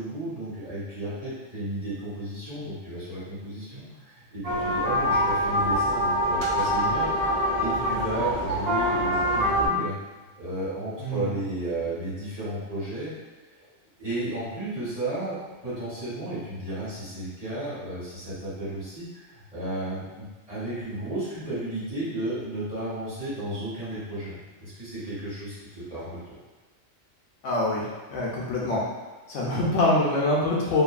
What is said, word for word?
vous donc et puis après tu as une idée de composition, donc tu vas sur la composition et puis tu dis: «Ah non, j'ai pas fini le dessin donc heu, je passe les mains» et tu vas jouer le ping-pong, heu, entre Mmh. les, heu, les différents projets et en plus de ça, potentiellement et tu me diras si c'est le cas, heu, si ça t'appelle aussi, hem, avec une grosse culpabilité de ne pas avancer dans aucun des projets. Est-ce que c'est quelque chose qui te parle, toi? Ah oui, heu, complètement. Ça me parle même un peu trop.